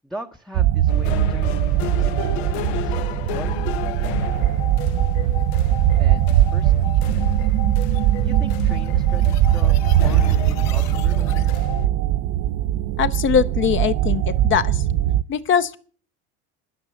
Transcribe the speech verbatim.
Dogs have this way of turning simple movements and dispersing. You think training strategies dogs bond with toddlers? Absolutely, I think it does. Because